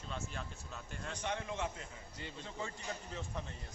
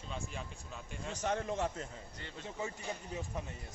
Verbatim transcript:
के वासी आके सुनाते हैं, सारे लोग आते हैं जी, तो कोई टिकट की व्यवस्था नहीं है।